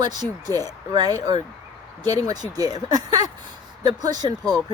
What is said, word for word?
what you get, right? Or getting what you give. The push and pull.